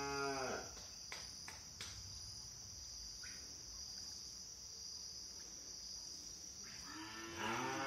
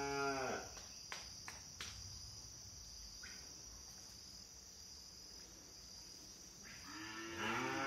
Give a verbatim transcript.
(no speech)